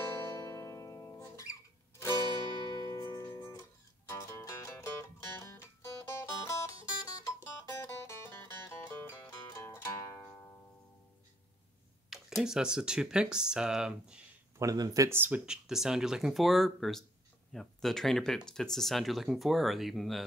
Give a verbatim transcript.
Okay, so that's the two picks. Um, one of them fits which the sound you're looking for, or you know, the trainer fits the sound you're looking for, or even the